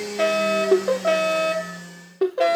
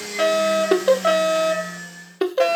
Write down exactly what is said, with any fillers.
(no speech)